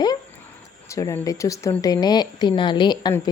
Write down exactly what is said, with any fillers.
చూడండి చూస్తుంటేనే తినాలి అనిపి